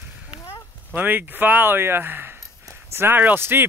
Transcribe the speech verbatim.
Uh-huh. Let me follow you. It's not real steep.